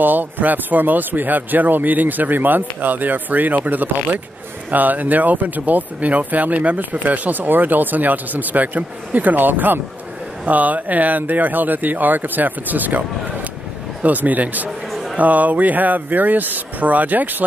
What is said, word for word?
Well, perhaps foremost, we have general meetings every month. Uh, they are free and open to the public, uh, and they're open to both, you know, family members, professionals, or adults on the autism spectrum. You can all come, uh, and they are held at the Arc of San Francisco. Those meetings. Uh, we have various projects.